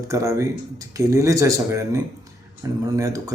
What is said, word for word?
करावी ती केलेलीच आहे सगळ्यांनी आणि म्हणून या दुःख